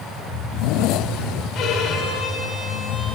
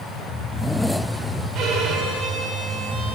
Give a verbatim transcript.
(no speech)